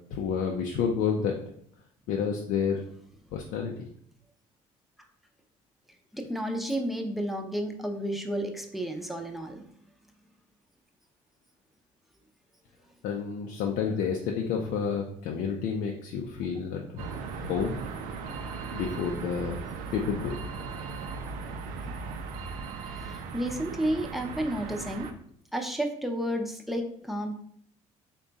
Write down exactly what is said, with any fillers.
to a visual world that mirrors their personality. Technology made belonging a visual experience, all in all. And sometimes the aesthetic of a community makes you feel at home before the people do. Recently, I've been noticing a shift towards like calm